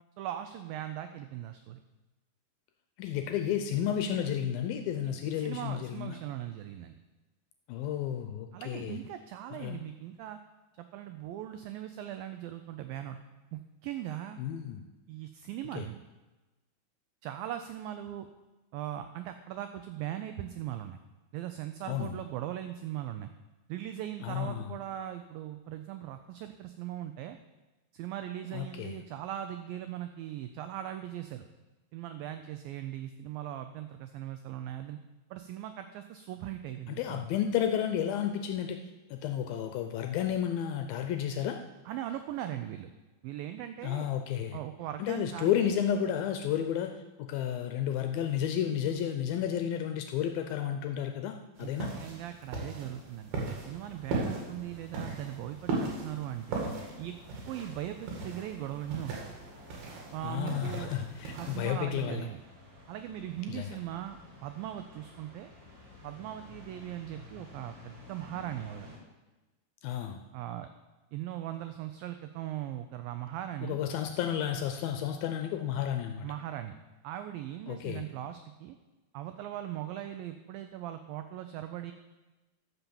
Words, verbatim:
So లాస్ట్‌కి ban దాకా ఎళ్ళిపోయింది ఆ స్టోరీ. అంటే ఇది ఎక్కడ ఏ సినిమా విషయంలో జరిగిందండి? ఇది ఏదైనా సీరియల్ సినిమా విషయంలో సినిమా జరిగిందా? విషయంలోనే జరిగిందండి. ఓహ్! ఓకే. అలాగే ఇంకా చాలా అంటే అండి మీకు ఇంకా చెప్పాలంటే బోలెడు సన్నివేశాలు ఇలాంటివి జరుగుతుంటాయి బ్యానర్. ముఖ్యంగా హ్మ్. ఈ ఓకే. సినిమాలు చాలా సినిమాలు ఆహ్, అంటే అక్కడిదాకా వచ్చి బ్యాన్ అయిపోయిన సినిమాలున్నాయి. లేదా సెన్సార్ అవును. బోర్డ్‌లో గొడవలైన సినిమాలున్నాయి. రిలీజ్ అయిన ఆ! తర్వాత కూడా ఇప్పుడు ఫర్ ఎగ్జాంపుల్ 'రక్తచరిత్ర' సినిమా ఉంటే, సినిమా రిలీజ్ ఓకే. అయ్యింది. చాలా దగ్గర మనకి చాలా హడావిడి చేశారు. సినిమాని బ్యాన్ చేసేయండి. ఈ సినిమాలో అభ్యంతరక సన్నివేశాలున్నాయి. అది బట్ సినిమా కట్ చేస్తే సూపర్ హిట్ అయిపోయింది అంటే సినిమా. అభ్యంతరకరంగా ఎలా అనిపించిందంటే తను ఒక ఒక వర్గాన్ని ఏమన్నా టార్గెట్ చేసారా? అని అనుకున్నారండి వీళ్ళు. వీళ్ళేంటంటే ఆ! ఓకే. ఆహ్, ఒక అంటే అది వర్గాన్ని స్టోరీ టార్గెట్ నిజంగా గూడా స్టోరీ గూడా ఒక రెండు వర్గాలు నిజ జీవి నిజ జీ నిజంగా జరిగినటువంటి స్టోరీ ప్రకారం అంటుంటారు కదా! అదేనా? నిజంగా ఇక్కడ అదే జరుగుతుందండి. సినిమాని బ్యాన్ అవుతుంది లేదా దాన్ని భయపడి చేస్తున్నారు అంటే, ఎక్కువ ఈ బయోపిక్స్ దగ్గరే ఈ గొడవలన్నీ ఉంటాయి. ఆ! ఆహ్, మీకు ఆ సినిమా అలాగే బయోపిక్‌ల వల్ల. జరిగింది. అలాగే మీరు హిందీ నిజంగా. సినిమా 'పద్మావత్' చూసుకుంటే, 'పద్మావతి దేవి' అని చెప్పి ఒక పెద్ద మహారాణి ఆవిడ. ఆ! ఆహ్, ఎన్నో వందల సంవత్సరాల క్రితం ఒక ర మహారాణి ఒకొక్క సంస్థానంలా సంస్థ సంస్థానానికి ఒక మహారాణి అన్నమాట. మహారాణి. ఆవిడ ఏం ఓకే. చేసిందంటే లాస్ట్‌కి అవతల వాళ్ళు మొగలాయులు ఎప్పుడైతే వాళ్ళ కోటలో చొరబడి